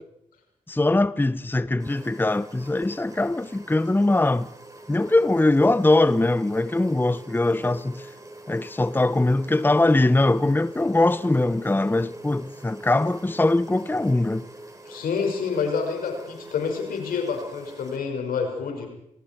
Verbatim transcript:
Só na pizza, você acredita, cara? Pizza, aí você acaba ficando numa. Não que eu, eu, eu adoro mesmo, não é que eu não gosto, porque eu achasse. É que só tava comendo porque tava ali. Não, eu comia porque eu gosto mesmo, cara. Mas, putz, acaba com a saúde de qualquer um, né? Sim, sim, mas além da pizza também você pedia bastante também no iFood.